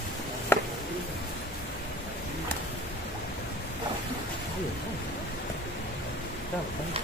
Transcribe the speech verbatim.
这样可以。